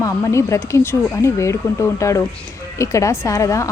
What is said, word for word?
మా అమ్మని బ్రతికించు అని వేడుకుంటూ ఉంటాడు. ఇక్కడ శారద